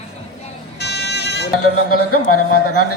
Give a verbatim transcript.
நல்லுள்ளங்களுக்கும் மனமார்ந்த நன்றி